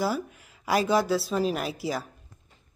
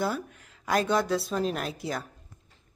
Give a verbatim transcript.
I got this one in IKEA.